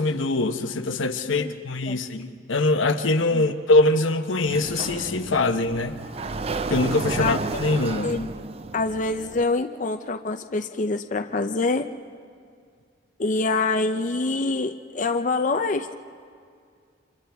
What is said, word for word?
consumidor, se você está satisfeito com isso. Eu não- aqui não, pelo menos eu não conheço se se fazem, né? Eu nunca fui chamado por nenhum. Às vezes eu encontro algumas pesquisas para fazer e aí é um valor extra.